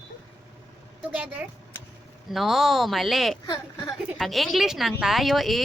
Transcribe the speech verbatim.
Together? No, mali. Ang English ng tayo is